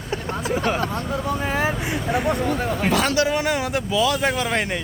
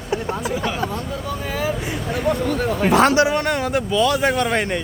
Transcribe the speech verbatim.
বান্দরবনের মধ্যে বস একবার ভাই নাই।